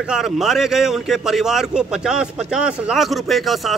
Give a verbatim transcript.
मारे गए उनके परिवार को पचास पचास लाख रुपए का